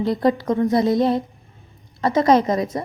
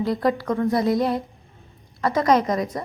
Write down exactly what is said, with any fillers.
कांदे कट करून झालेले आहेत. आता काय करायचं,